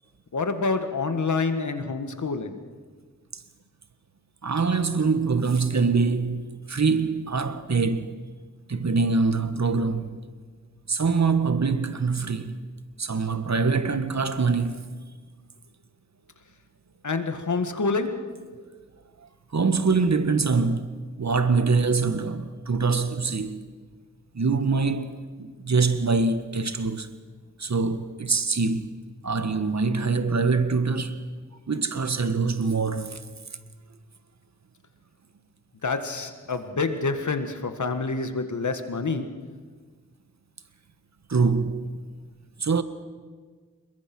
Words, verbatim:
What about online and homeschooling? Online schooling programs can be free or paid depending on the program. Some are public and free, some are private and cost money. And homeschooling? Homeschooling depends on what materials and uh, tutors you see. You might just buy textbooks, so it's cheap, or you might hire private tutors, which costs a lot more. That's a big difference for families with less money. True. So